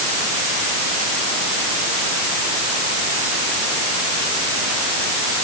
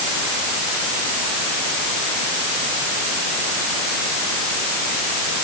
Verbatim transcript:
(no speech)